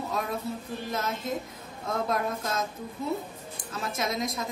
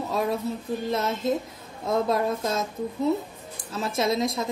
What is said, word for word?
ওয়া রাহমাতুল্লাহি ওয়া বারাকাতুহু। আমার চ্যানেলের সাথে